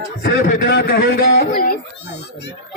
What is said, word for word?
सिर्फ इतना कहूंगा